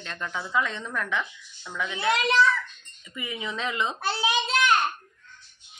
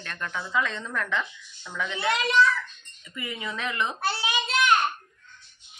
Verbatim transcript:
കേട്ടോ. അത് കളയൊന്നും വേണ്ട, നമ്മളതിന്റെ പിഴിഞ്ഞേ ഉള്ളൂ.